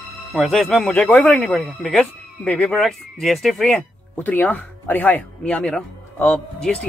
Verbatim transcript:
वैसे इसमें मुझे कोई फर्क नहीं पड़ेगा because baby products GST free है। उतरिया अरे हाय मियाँ मेरा जीएसटी